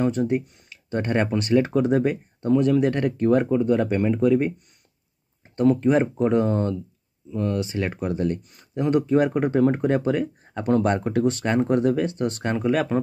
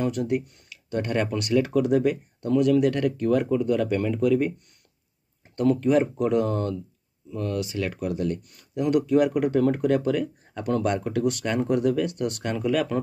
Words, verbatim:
चाहते तो एठारे आपन सिलेक्ट करदेबे। तो मुझे जमी एठारे क्यूआर कोड द्वारा पेमेंट करी तो मु क्यूआर कोड सिलेक्ट करदेली। देखो तो क्यूआर कोड पेमेंट करिया परे आपन बारकोड को स्कैन करदेबे। तो स्कैन कले आपन